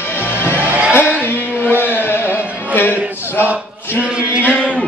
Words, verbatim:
Anywhere, it's up to you.